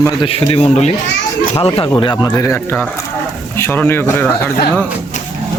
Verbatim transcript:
আমাদের সুধী মণ্ডলী হালকা করে আপনাদের একটা স্মরণীয় করে রাখার জন্য